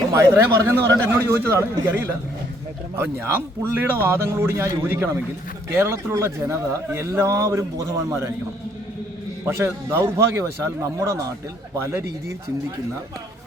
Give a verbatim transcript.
മൈത്രേയൻ പറഞ്ഞെന്ന് പറഞ്ഞിട്ട് എന്നോട് ചോദിച്ചതാണ്, എനിക്കറിയില്ല. അപ്പം ഞാൻ പുള്ളിയുടെ വാദങ്ങളോട് ഞാൻ യോജിക്കണമെങ്കിൽ കേരളത്തിലുള്ള ജനത എല്ലാവരും ബോധവാന്മാരായിരിക്കണം. പക്ഷേ ദൗർഭാഗ്യവശാൽ നമ്മുടെ നാട്ടിൽ പല രീതിയിൽ ചിന്തിക്കുന്ന